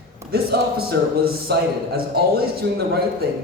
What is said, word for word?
This officer was cited as always doing the right thing